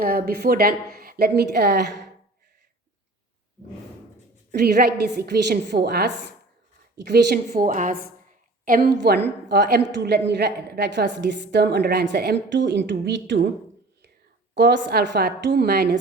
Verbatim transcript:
uh, before that, let me uh, rewrite this equation for us. Equation for us, m one or m two, let me write, write first this term on the right hand side, m two into v two cos alpha two minus